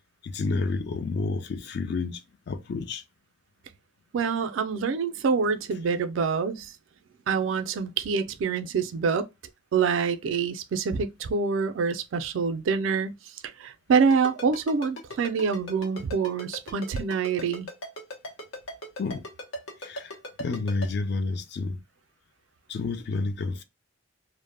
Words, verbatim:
itinerary or more of a free range approach? Well, I'm learning towards a bit of both. I want some key experiences booked, like a specific tour or a special dinner, but I also want plenty of room for spontaneity. Hmm, that's my ideal balance too. Too much planning can